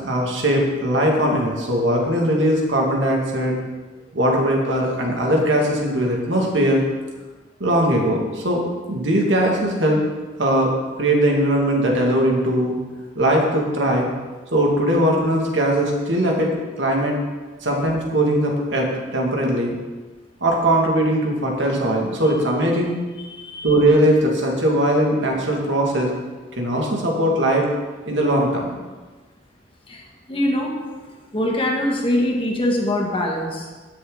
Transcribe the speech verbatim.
have shaped life on Earth. So volcanoes release carbon dioxide, water vapor, and other gases into the atmosphere long ago. So these gases help uh, create the environment that allowed into life to thrive. So today volcanoes gases still affect climate, sometimes cooling the earth temporarily or contributing to fertile soil. So it's amazing to realize that such a violent natural process can also support life in the long term. You know, volcanoes really teach us about balance.